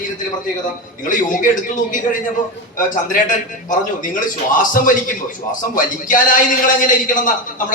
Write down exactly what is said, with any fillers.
ശരീരത്തിന് പ്രത്യേകത. നിങ്ങൾ യോഗ എടുത്തു നോക്കി കഴിഞ്ഞപ്പോ ചന്ദ്രേട്ടൻ പറഞ്ഞു, നിങ്ങൾ ശ്വാസം വലിക്കുമ്പോൾ ശ്വാസം വലിക്കാനായി നിങ്ങൾ എങ്ങനെ ഇരിക്കണം എന്നാ നമ്മൾ